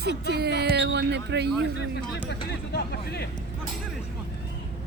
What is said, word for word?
Вони проігрують.